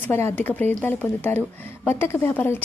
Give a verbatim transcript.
వారి ఆర్థిక ప్రయోజనాలు పొందుతారు. వర్తక వ్యాపారాలు